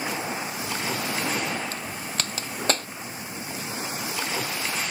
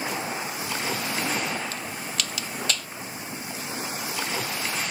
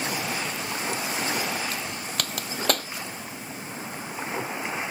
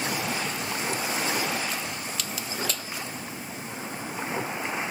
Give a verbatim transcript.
(no speech)